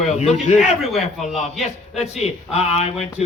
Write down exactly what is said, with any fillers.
Looking everywhere for love. Yes, let's see. Uh, I went to